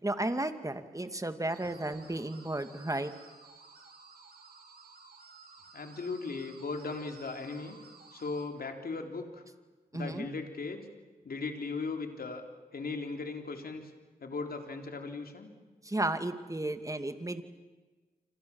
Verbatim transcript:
You know, I like that. It's so better than being bored, right? Absolutely, boredom is the enemy. So, back to your book, The Hmm. Gilded Cage. Did it leave you with uh, any lingering questions about the French Revolution? Yeah, it did, and it made